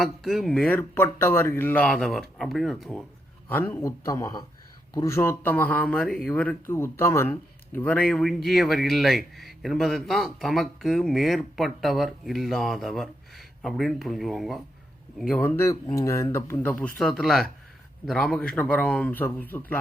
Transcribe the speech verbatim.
தனக்கு மேற்பட்டவர் இல்லாதவர் அப்படின்னு அர்த்தம். அன் உத்தமஹா, புருஷோத்தமஹா மாதிரி இவருக்கு உத்தமன் இவரை விஞ்சியவர் இல்லை என்பதைத்தான் தமக்கு மேற்பட்டவர் இல்லாதவர் அப்படின்னு புரிஞ்சுக்கோங்க. இங்கே வந்து இந்த இந்த புஸ்தகத்தில் இந்த ராமகிருஷ்ண பரமஹம்ச புஸ்தகத்தில்